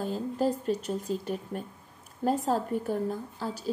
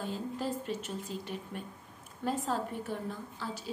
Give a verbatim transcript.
the spiritual secret में मैं साध्वी करना आज